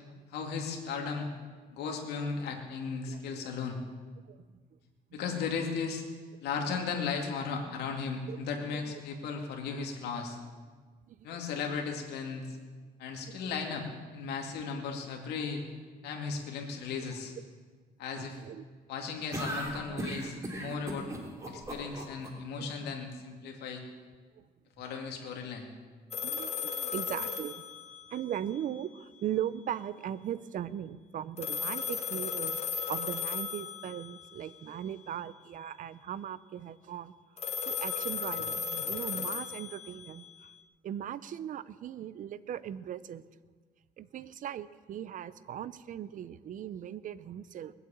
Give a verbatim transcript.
how his stardom goes beyond acting skills alone. Because there is this larger than life aura- around him that makes people forgive his flaws. You know, celebrate his strengths and still line up in massive numbers every time his films releases. As if watching a Salman Khan movie is more about experience and emotion than simplify following a storyline. Exactly. And when you look back at his journey from the romantic hero of the nineties films like Maine Pyar Kiya and Hum Aapke Hai Kaun to action drama, you know, mass entertainer, imagine uh, he later embraces. It feels like he has constantly reinvented himself